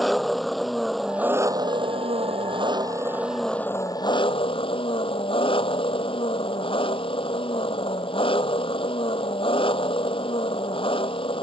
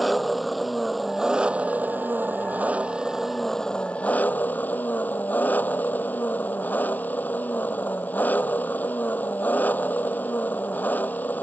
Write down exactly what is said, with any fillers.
(no speech)